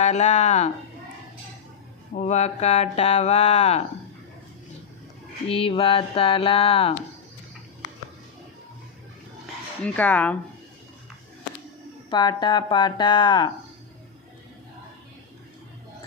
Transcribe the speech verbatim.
ఒకటవ ఇవతల. ఇంకా పట పట